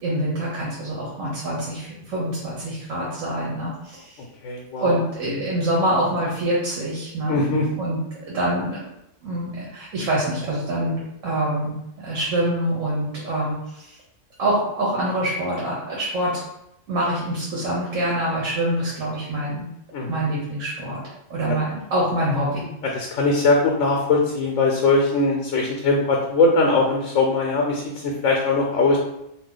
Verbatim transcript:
Im Winter kann's also auch mal zwanzig, fünfundzwanzig Grad sein, ne? Okay, wow. Und i im Sommer auch mal vierzig, ne? Mhm. Und dann hm, ich weiß nicht, also dann, ähm, äh, Schwimmen und, ähm, auch auch andere Sportar Sport mache ich insgesamt gerne, aber Schwimmen ist, glaube ich, mein Mhm. mein Lieblingssport oder Ja. mein auch mein Hobby. Ja, das kann ich sehr gut nachvollziehen bei solchen solchen Temperaturen dann auch im Sommer, ja. Wie sieht's denn vielleicht auch noch aus